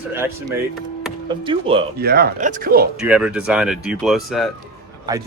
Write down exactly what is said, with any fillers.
actually made of Duplo. Yeah. That's cool. Did you ever design a Duplo set? I